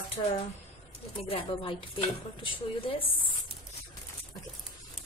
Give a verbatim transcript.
Uh, let me grab a white paper to show you this. Okay,